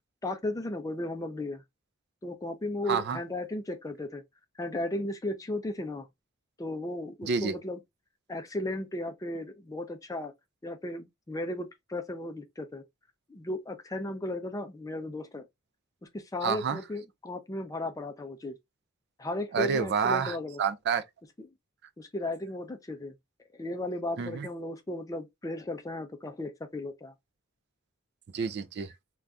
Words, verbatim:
Task देते थे ना, कोई भी होमवर्क दिया तो कॉपी में वो हाँ, हाँ। हैंडराइटिंग चेक करते थे। हैंडराइटिंग जिसकी अच्छी होती थी ना, तो वो जी, उसको जी। मतलब एक्सीलेंट या फिर बहुत अच्छा या फिर वेरी गुड तरह से वो लिखते थे। जो अक्षय नाम का लड़का था, मेरा जो दोस्त है, उसकी हाँ, सारे हाँ। कॉपी कॉपी में भरा पड़ा था वो चीज़। हर एक पेज अरे में एक्सीलेंट वाह! वगैरह, शानदार। उसकी उसकी राइटिंग बहुत अच्छी थी। ये वाली बात हुँ, करके हुँ। हम लोग उसको मतलब प्रेज़ करते हैं तो काफ़ी अच्छा फ़ील होता है। जी, जी, जी।